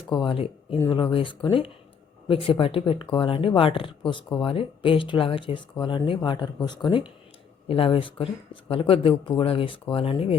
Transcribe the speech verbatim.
వేసుకోవాలి. ఇందులో వేసుకొని మిక్సీ పట్టి పెట్టుకోవాలండి. వాటర్ పోసుకోవాలి, పేస్ట్ లాగా చేసుకోవాలండి. వాటర్ పోసుకొని ఇలా వేసుకొని వేసుకోవాలి. కొద్దిగా ఉప్పు కూడా వేసుకోవాలండి.